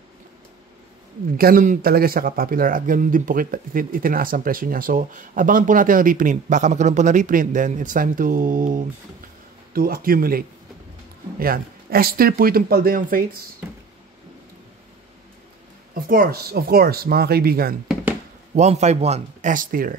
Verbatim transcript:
ganun talaga siya ka-popular at ganun din po itinaas ang presyo niya. So, abangan po natin ang reprint. Baka magkaroon po ng reprint, then it's time to to accumulate. Ayan. S-tier po itong Paldean Fates. Of course, of course, mga kaibigan. one fifty-one, S-tier.